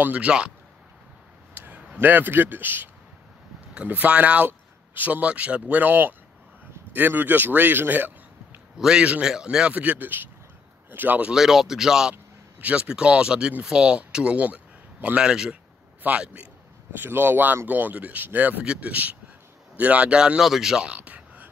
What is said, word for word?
on the job. Never forget this. Come to find out, so much have went on. The enemy was just raising hell. Raising hell. Never forget this. Until I was laid off the job just because I didn't fall to a woman. My manager fired me. I said, Lord, why am I going to this? Never forget this. Then I got another job.